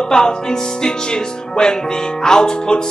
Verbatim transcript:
about in stitches when the output